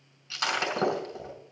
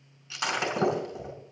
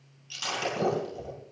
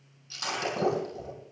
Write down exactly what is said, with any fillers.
(no speech)